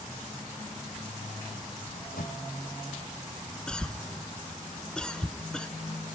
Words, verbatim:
(no speech)